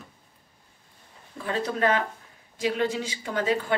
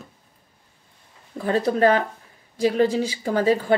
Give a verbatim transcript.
ঘরে তোমরা যেগুলো জিনিস তোমাদের ঘরে